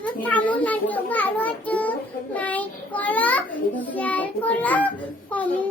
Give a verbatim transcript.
কেমন আছো? ভালো আছো? লাইক করো, শেয়ার করো, কমেন্ট